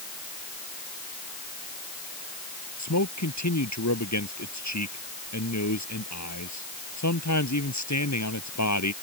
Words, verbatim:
Smoke continued to rub against its cheek and nose and eyes, sometimes even standing on its body